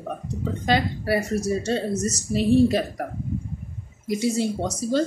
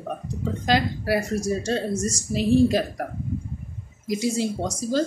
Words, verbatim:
तो perfect refrigerator exist नहीं करता, इट इज़ इम्पॉसिबल